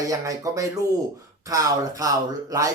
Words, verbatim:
ยังไงก็ไม่รู้ข่าวข่าวไลฟ์